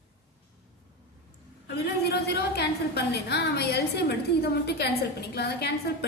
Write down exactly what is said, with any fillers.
அப்படின்னா zero zero cancel பண்ணலைன்னா நம்ம எல்சிஎம் எடுத்து இதை மட்டும் கேன்சல் பண்ணிக்கலாம். அதை கேன்சல்